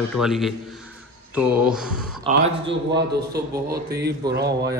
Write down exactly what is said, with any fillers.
वाली के। तो आज जो हुआ दोस्तों बहुत ही बुरा हुआ।